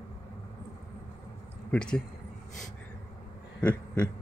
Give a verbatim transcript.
പിടിച്ച്